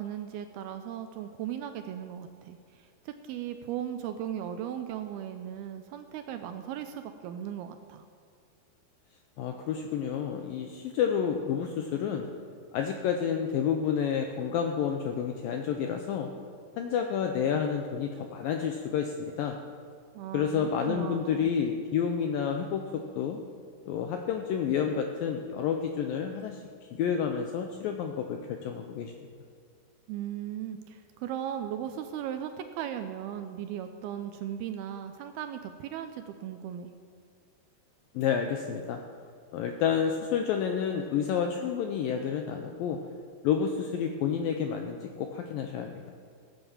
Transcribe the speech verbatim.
받는지에 따라서 좀 고민하게 되는 것 같아. 특히 보험 적용이 어려운 경우에는 선택을 망설일 수밖에 없는 것 같아. 아, 그러시군요. 이 실제로 부부 수술은 아직까지는 대부분의 건강보험 적용이 제한적이라서 환자가 내야 하는 돈이 더 많아질 수가 있습니다. 아, 그래서 많은 그렇구나. 분들이 비용이나 회복 속도, 또 합병증 위험 같은 여러 기준을 하나씩 비교해 가면서 치료 방법을 결정하고 계십니다. 음, 그럼 로봇 수술을 선택하려면 미리 어떤 준비나 상담이 더 필요한지도 궁금해. 네, 알겠습니다. 어, 일단 수술 전에는 의사와 충분히 이야기를 나누고 로봇 수술이 본인에게 맞는지 꼭 확인하셔야 합니다.